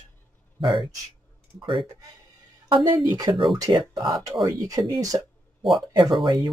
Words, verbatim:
merge group, and then you can rotate that, or you can use it whatever way you